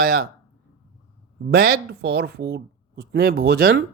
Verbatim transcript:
आया, begged for food, उसने भोजन